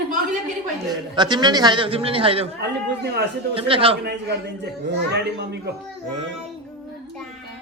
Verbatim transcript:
तिमीले नि खाइदेऊ तिमीले नि खाइदेऊ अलि बुझ्ने हसे त उसले अर्गनाइज गर्दिन्छ ड्याडी मम्मीको